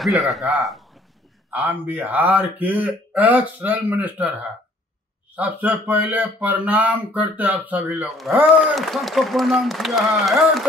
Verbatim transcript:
भी लगा का हम बिहार के एक्स रेल मिनिस्टर है। सबसे पहले प्रणाम करते आप सभी लोग, सबको प्रणाम किया है।